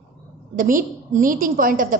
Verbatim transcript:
The meet, meeting point of the